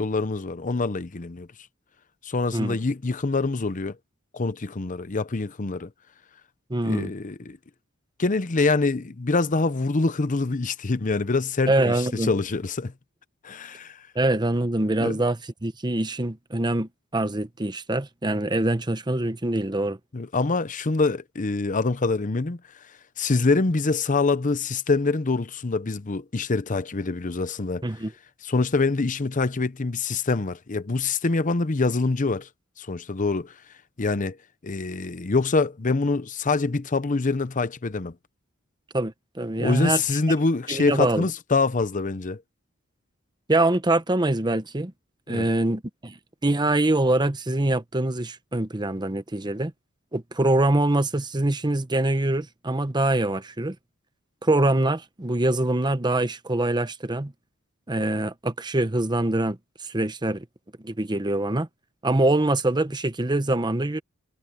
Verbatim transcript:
yollarımız var. Onlarla ilgileniyoruz. Sonrasında Hı. yı- yıkımlarımız oluyor. Konut yıkımları, yapı yıkımları. Hı. Ee, genellikle yani biraz daha vurdulu kırdılı bir iş diyeyim yani. Biraz sert bir Evet, işte anladım. çalışıyoruz. Evet, anladım. Biraz Evet. daha fiziki işin önem arz ettiği işler. Yani evden çalışmanız mümkün değil, doğru. Evet. Ama şunda e, adım kadar eminim. Sizlerin bize sağladığı sistemlerin doğrultusunda biz bu işleri takip edebiliyoruz aslında. Hı hı. Sonuçta benim de işimi takip ettiğim bir sistem var. Ya bu sistemi yapan da bir yazılımcı var. Sonuçta doğru. Yani e, yoksa ben bunu sadece bir tablo üzerinden takip edemem. Tabii, tabii. O Yani yüzden her şey sizin de bu şeye birbirine bağlı. katkınız daha fazla bence. Ya onu tartamayız belki. Evet. Ee, nihai olarak sizin yaptığınız iş ön planda neticede. O program olmasa sizin işiniz gene yürür ama daha yavaş yürür. Programlar, bu yazılımlar daha işi kolaylaştıran, e, akışı hızlandıran süreçler gibi geliyor bana. Ama olmasa da bir şekilde zamanda yürür.